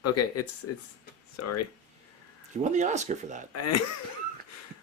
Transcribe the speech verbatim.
Okay, it's it's sorry. He won the Oscar for that.